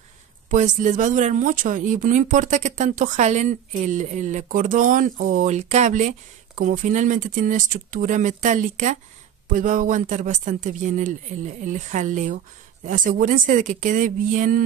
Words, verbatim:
pues les va a durar mucho, y no importa que tanto jalen el, el cordón o el cable, como finalmente tiene una estructura metálica, pues va a aguantar bastante bien el, el, el jaleo. Asegúrense de que quede bien